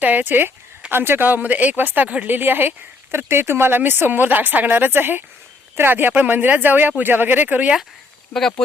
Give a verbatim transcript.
त्याचे आमच्या गावामध्ये एक वाजता घडलेली आहे, तर ते तुम्हाला मी समोर सांगणारच आहे. तर आधी आपण मंदिरात जाऊया, पूजा वगैरे करूया. बघा